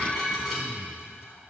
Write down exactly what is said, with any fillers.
(no speech)